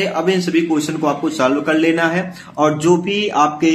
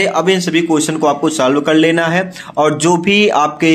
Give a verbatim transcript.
अब इन सभी क्वेश्चन को आपको सॉल्व कर लेना है और जो भी आपके